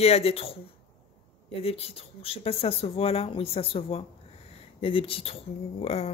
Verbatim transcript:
Il y a des trous. Il y a des petits trous. Je sais pas si ça se voit là. Oui, ça se voit. Il y a des petits trous. Euh...